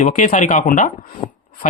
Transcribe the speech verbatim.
ఒకేసారి కాకుండా